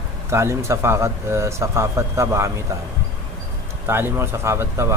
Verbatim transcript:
तालीम सफ़ाक़त सक़ाफ़त का बाहमी ताल्लुक़। तालीम और सक़ाफ़त का